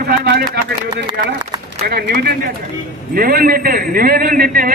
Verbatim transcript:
साहेब आले आपल्या निवेदन घ्यायला, त्यांना निवेदन द्यायचं, निवेदन देते निवेदन देते